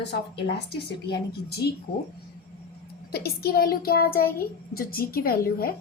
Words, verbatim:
of elasticity यानी कि जी को, तो इसकी वैल्यू क्या आ जाएगी, जो जी की वैल्यू है